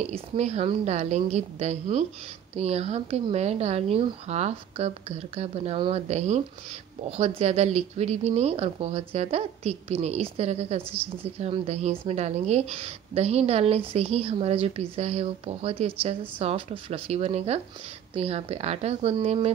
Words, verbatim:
इसमें हम डालेंगे दही। तो यहाँ पे मैं डाल रही हूँ हाफ कप घर का बना हुआ दही। बहुत ज़्यादा लिक्विड भी नहीं और बहुत ज़्यादा थिक भी नहीं, इस तरह का कंसिस्टेंसी का हम दही इसमें डालेंगे। दही डालने से ही हमारा जो पिज़्ज़ा है वो बहुत ही अच्छा सा सॉफ्ट और फ्लफ़ी बनेगा। तो यहाँ पे आटा गूंदने में